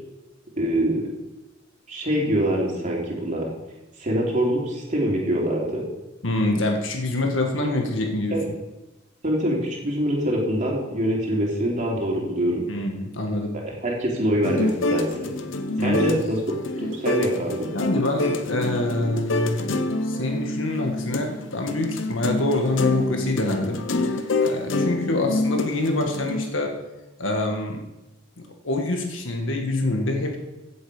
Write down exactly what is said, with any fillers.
Eee, Şey diyorlardı sanki buna. Senatörlük sistemi mi diyorlardı? Hmm, yani küçük bir zümre tarafından yönetilecek mi Evet, diyorsun? tabii tabii küçük bir zümre tarafından yönetilmesini daha doğru buluyorum. Hmm, anladım. Yani herkesin oy vermesindense. Sence Hmm. nasıl olurdu? Sen ne yapardın? Yani ben eee senin düşündüğünün aksine ben büyük ihtimalle doğrudan demokrasiyi denerdim. Eee, çünkü aslında bu yeni başlangıçta emm o yüz kişinin de yüzünün de hep